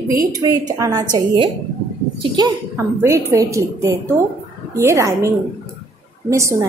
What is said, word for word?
Wait wait आना चाहिए, ठीक है। हम वेट वेट लिखते हैं तो ये राइमिंग में सुना